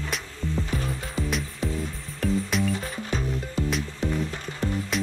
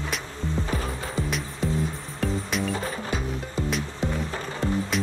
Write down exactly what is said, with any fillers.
(no speech)